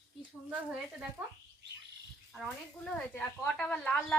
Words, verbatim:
কি সুন্দর হয়েছে দেখো, আর অনেকগুলো হয়েছে, আর কটা আবার লাল লাল